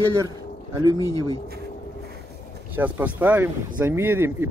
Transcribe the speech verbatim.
Алюминиевый. Сейчас поставим, замерим и